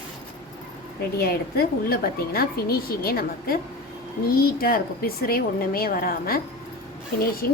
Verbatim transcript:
ரெடியாக எடுத்து உள்ளே பார்த்திங்கன்னா ஃபினிஷிங்கே நமக்கு நீட்டாக இருக்கும். பிசுறே ஒன்றுமே வராமல் ஃபினிஷிங்